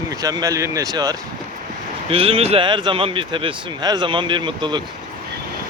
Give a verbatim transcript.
Mükemmel bir neşe var. Yüzümüzde her zaman bir tebessüm, her zaman bir mutluluk.